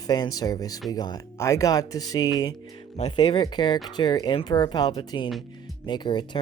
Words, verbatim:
fan service we got. I got to see my favorite character, Emperor Palpatine, make a return